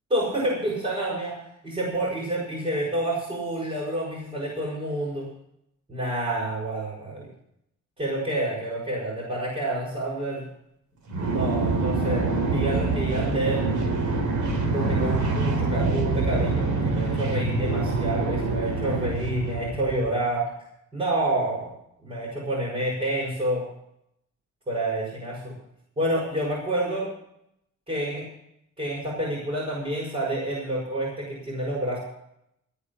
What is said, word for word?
Todo empiezan a mear y se, pone, y, se, y se ve todo azul, la broma, y se sale todo el mundo. Nah, guau, guau. ¿Qué lo que era? ¿Qué lo que era? De para que Adam Sandler, no, entonces, digan, digan de él, porque no mucho cariño, mucho cariño, porque me ha hecho reír demasiado, veces, me ha hecho reír, me ha hecho llorar. No, me ha hecho ponerme tenso, fuera de chingazo. Bueno, yo me acuerdo que, que en esta película también sale el loco este que tiene los brazos.